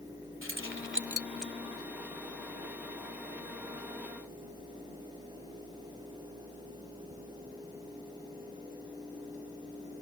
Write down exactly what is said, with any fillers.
(no speech)